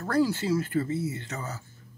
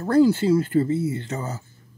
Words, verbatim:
The rain seems to have eased off.